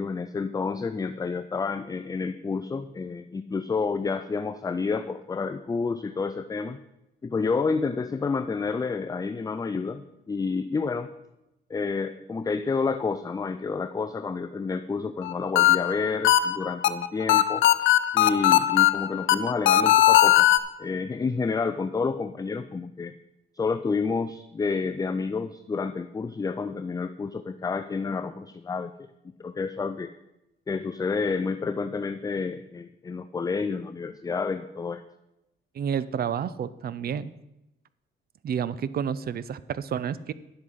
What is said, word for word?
En ese entonces, mientras yo estaba en, en- en el curso, eh, incluso ya hacíamos salidas por fuera del curso y todo ese tema. Y pues yo intenté siempre mantenerle ahí mi mano ayuda. Y, y bueno, eh, como que ahí quedó la cosa, ¿no? Ahí quedó la cosa. Cuando yo terminé el curso, pues no la volví a ver durante un tiempo. Y, y como que nos fuimos alejando poco a poco. Eh, en general, con todos los compañeros, como que solo estuvimos de, de amigos durante el curso y ya cuando terminó el curso, pues cada quien agarró por su lado. Y, que, y creo que eso es algo que, que sucede muy frecuentemente en, en los colegios, en las universidades y todo esto. En el trabajo también, digamos que conocer esas personas que